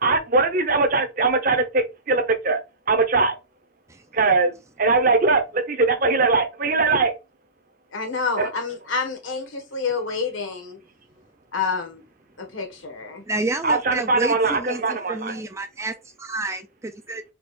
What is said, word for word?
I, one of these, I'm gonna try. I'm gonna try to take, steal a picture. I'm gonna try. Cause, and I'm like, look, Leticia, that's what he look like. That's what he look like. I know. I'm, I'm anxiously awaiting um, a picture. Now y'all have to wait too easy for me in my nasty line because you said